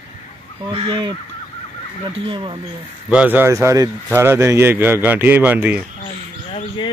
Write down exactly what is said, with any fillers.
और ये गांठियाँ बांधे हैं बस आज सारे सारा दिन ये गांठियाँ ही बांध रही हैं। अब ये